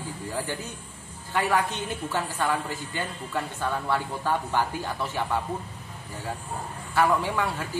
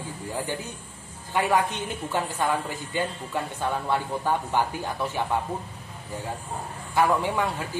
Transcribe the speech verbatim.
gitu ya. Jadi sekali lagi ini bukan kesalahan presiden, bukan kesalahan wali kota, bupati atau siapapun, ya kan. Kalau memang herd